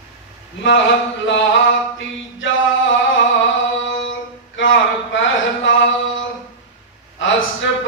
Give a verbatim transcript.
महला तीजा घर पहला अष्ट